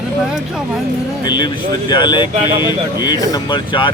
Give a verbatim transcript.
दिल्ली विश्वविद्यालय की gate number चार